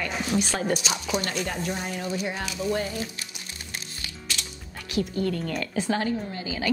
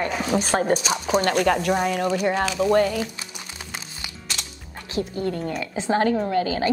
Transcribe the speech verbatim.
All right, let me slide this popcorn that we got drying over here out of the way. I keep eating it. It's not even ready and I